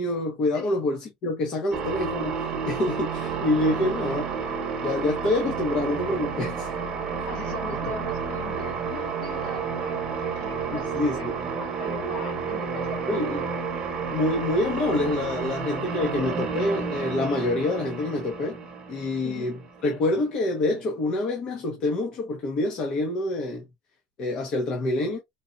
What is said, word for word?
cuidado con los bolsillos, que sacan los teléfonos. Y, y yo dije, no, ya, ya estoy acostumbrado, no te preocupes. Así somos todos. Sí, sí. Muy, muy amable la, la gente que, que me topé, eh, la mayoría de la gente que me topé. Y recuerdo que, de hecho, una vez me asusté mucho porque un día saliendo de, eh, hacia el Transmilenio,